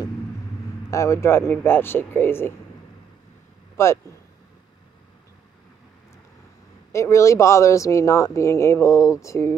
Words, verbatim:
That would drive me batshit crazy. But it really bothers me not being able to